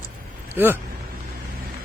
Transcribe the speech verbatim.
เออ